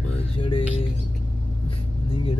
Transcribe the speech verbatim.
Mas,